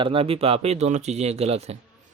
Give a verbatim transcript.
करना भी पाप है, ये दोनों चीज़ें गलत हैं।